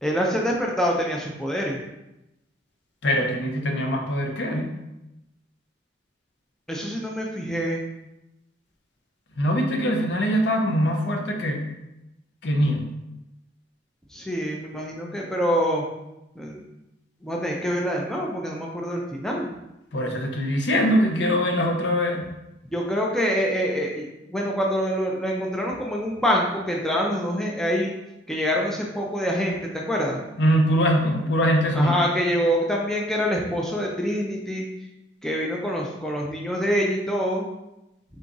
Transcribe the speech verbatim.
Él al ser despertado tenía sus poderes. Pero Trinity tenía más poder que él. Eso sí no me fijé. ¿No viste que al final ella estaba como más fuerte que, que Neo? Sí, me imagino que, pero eh, voy a tener que verla de nuevo porque no me acuerdo del final. Por eso te estoy diciendo que quiero verla otra vez. Yo creo que, eh, eh, eh, bueno, cuando lo, lo encontraron como en un banco, que entraron los dos ahí, que llegaron ese poco de agentes, ¿te acuerdas? Mm, puro, puro agente. Ajá, que llegó también, que era el esposo de Trinity, que vino con los, con los niños de ella y todo.